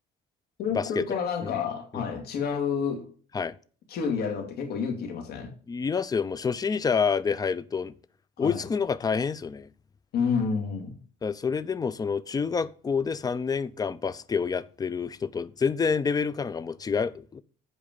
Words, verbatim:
それはバスケット。それからなんか、はい、違うはい。球技やるのって結構勇気いりません？言いますよ。もう初心者で入ると追いつくはのが大変ですよね。い。うん。だからそれでもその中学校でさんねんかんバスケをやってる人と全然レベル感がもう違う